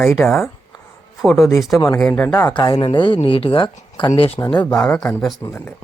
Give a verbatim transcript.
బయట ఫోటో తీస్తే మనకి ఏంటంటే ఆ కాయిన్ అనేది నీట్గా కండిషన్ అనేది బాగా కనిపిస్తుందండి.